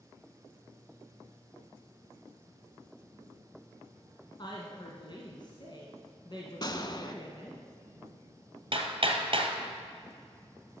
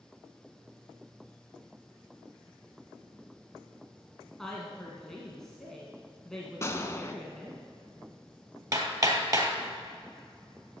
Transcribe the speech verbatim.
I've heard ladies say they would be very offended.